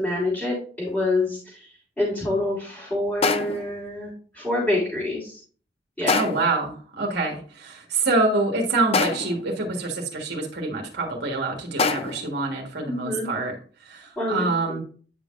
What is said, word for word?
manage it. It was in total four four bakeries. Yeah. Oh wow. Okay. So it sounds like she, if it was her sister, she was pretty much probably allowed to do whatever she wanted for the most part. Um,